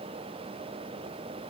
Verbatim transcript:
(no speech)